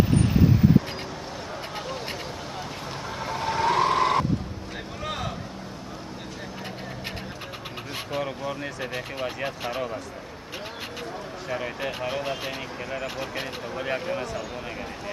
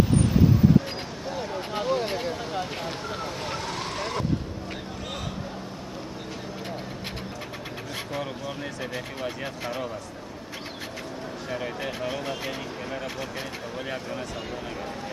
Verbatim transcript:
امروز کار و بار نیست، دقیقی وضعیت خراب است. شرایط خراب است، یعنی کله را بار کردیم تا ولی یک دانه سودا نگردید.